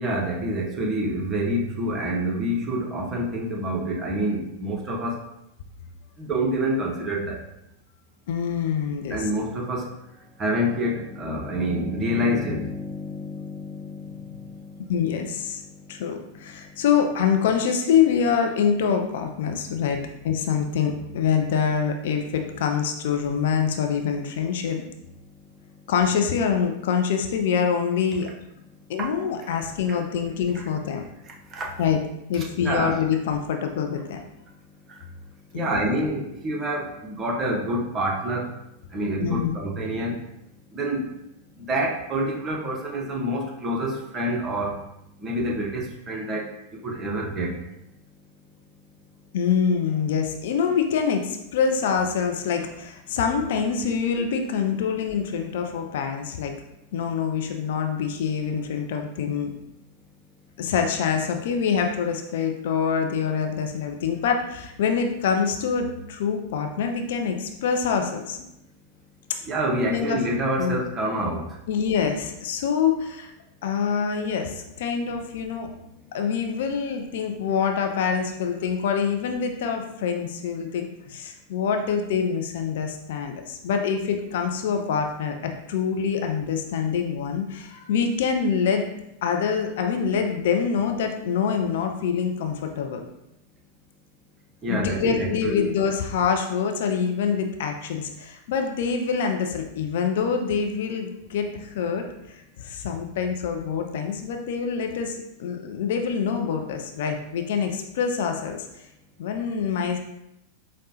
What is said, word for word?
Yeah, that is actually very true, and we should often think about it. I mean, most of us don't even consider that, Mm, and yes. most of us haven't yet, uh, I mean, realized it. Yes, true. So unconsciously we are into our partners, right? Is something whether if it comes to romance or even friendship. Consciously or unconsciously we are only you know asking or thinking for them, right? If we are Yeah, really comfortable with them. yeah. I mean, if you have got a good partner, I mean, a good Mhm. companion, then that particular person is the most closest friend, or maybe the greatest friend that you could ever get. Mm, yes, you know, we can express ourselves like sometimes we will be controlling in front of our parents, like, no, no, we should not behave in front of them, such as, okay, we have to respect or they are elders and everything. But when it comes to a true partner, we can express ourselves. Yeah, we Kind actually of, let ourselves come out. yes. So, uh, yes, kind of, you know, we will think what our parents will think, or even with our friends, we will think, what if they misunderstand us? But if it comes to a partner, a truly understanding one, we can let others, I mean, let them know that no, I'm not feeling comfortable Yeah, that is directly with actually. those harsh words or even with actions, but they will understand even though they will get hurt sometimes or more times, but they will let us, they will know about us, right? We can express ourselves. When my